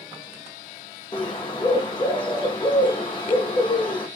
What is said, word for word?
(no speech)